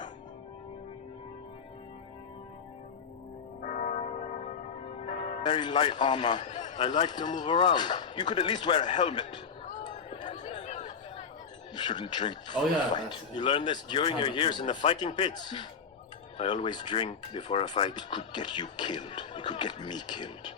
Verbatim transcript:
Very light armor. I like to move around. You could at least wear a helmet. You shouldn't drink before oh, yeah. a fight. You learned this during your years in the fighting pits. I always drink before a fight. It could get you killed. It could get me killed.